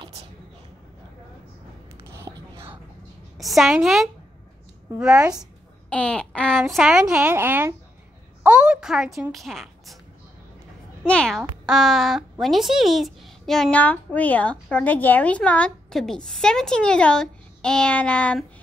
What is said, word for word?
Siren Head, verse, and um, Siren Head and Old Cartoon Cat. Now, uh, when you see these, they're not real. For the Garry's Mod to be seventeen years old and um.